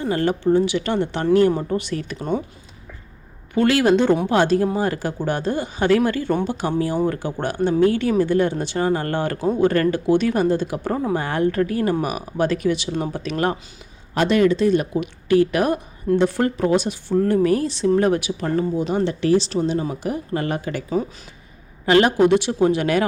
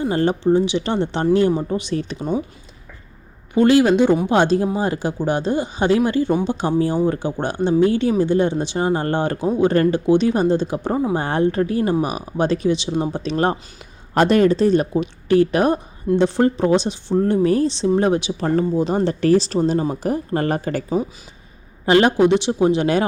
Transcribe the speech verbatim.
நல்லா புளிஞ்சிட்டு அந்த தண்ணியை மட்டும் சேர்த்துக்கணும். புளி வந்து ரொம்ப அதிகமாக இருக்கக்கூடாது, அதே மாதிரி ரொம்ப கம்மியாகவும் இருக்கக்கூடாது. அந்த மீடியம் இதில் இருந்துச்சுன்னா நல்லாயிருக்கும். ஒரு ரெண்டு கொதி வந்ததுக்கப்புறம் நம்ம ஆல்ரெடி நம்ம வதக்கி வச்சுருந்தோம் பார்த்திங்களா, அதை எடுத்து இதில் கொட்டிட்டு இந்த ஃபுல் ப்ராசஸ் ஃபுல்லுமே சிம்மில் வச்சு பண்ணும்போது தான் அந்த டேஸ்ட் வந்து நமக்கு நல்லா கிடைக்கும். நல்லா கொதித்து கொஞ்சம் நேரம்